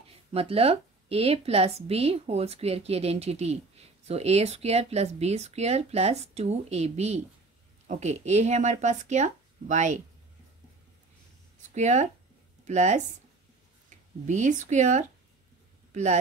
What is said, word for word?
मतलब ए plus B whole square की identity. So A square plus B square plus two A B. Okay, ए है हमारे पास क्या, Y square plus B square plus